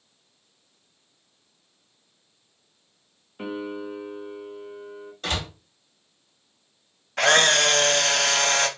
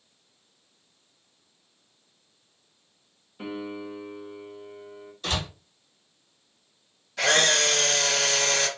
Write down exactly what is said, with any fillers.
(no speech)